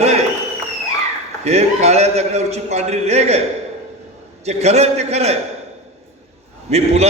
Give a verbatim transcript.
हे काळ्या दगडावरची पांढरी रेघ आहे. जे खरं आहे ते खरं आहे. मी पुन्हा